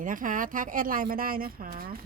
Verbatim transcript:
นะคะทักแอดไลน์มาได้นะคะ